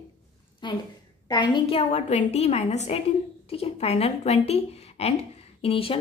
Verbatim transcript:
and timing क्या हुआ twenty minus eighteen, ठीक है, फाइनल ट्वेंटी एंड इनिशियल